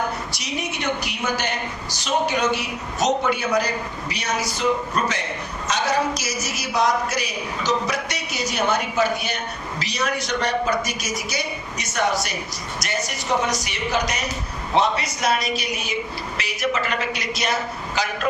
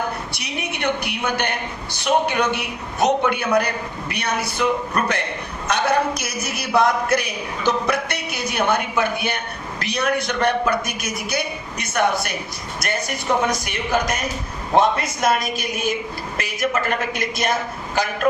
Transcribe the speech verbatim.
चीनी की जो कीमत है सौ किलो की वो पड़ी हमारे बयालीस सौ रुपए। अगर हम केजी की बात करें तो प्रति केजी हमारी पड़ती है बयालीस रुपए प्रति केजी के हिसाब से। जैसे इसको अपन सेव करते हैं, वापिस लाने के लिए पेज बटन पे क्लिक किया, कंट्रोल